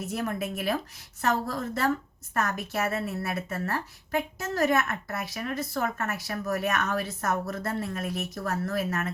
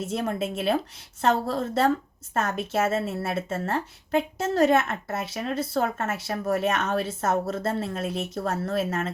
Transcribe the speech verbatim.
പരിചയമുണ്ടെങ്കിലും സൗഹൃദം സ്ഥാപിക്കാതെ നിന്നെടുത്തുനിന്ന് പെട്ടെന്നൊരു അട്രാക്ഷൻ, ഒരു സോൾ കണക്ഷൻ പോലെ ആ ഒരു സൗഹൃദം നിങ്ങളിലേക്ക് വന്നു എന്നാണ്